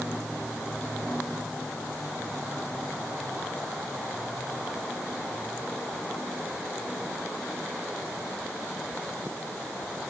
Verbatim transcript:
(no speech)